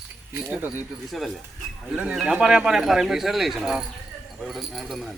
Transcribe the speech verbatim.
ഞാൻ പറയാം പറയാം പറയാം അപ്പോൾ ഇവിടെ ഞാൻ തന്നെ